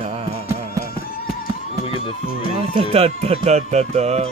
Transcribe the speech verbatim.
Look at the face.